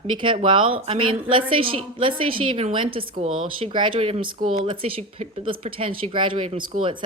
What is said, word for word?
Because, well, it's I mean, let's say she, let's say she even went to school. She graduated from school. Let's say she, let's pretend she graduated from school at